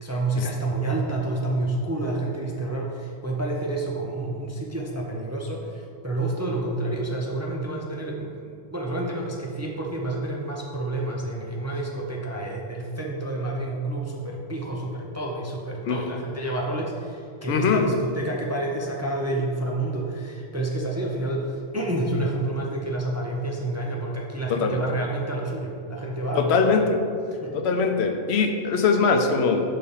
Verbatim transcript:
eso la música está muy alta, todo está muy oscuro, la gente viste raro, puede parecer eso como un, un sitio hasta peligroso, pero luego es todo lo contrario, o sea, seguramente vas a tener, bueno, seguramente no, es que cien por cien vas a tener más problemas en, en una discoteca eh, del centro de Madrid, un club súper pijo, súper todo y súper todo, y la gente lleva roles, que uh-huh. es una discoteca que parece sacada del inframundo, pero es que es así, al final es un ejemplo más de que las apariencias engañan, porque aquí la Total. gente va realmente a lo suyo, la gente va Totalmente, a... totalmente, y eso es más, como...